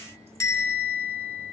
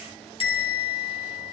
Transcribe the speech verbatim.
(no speech)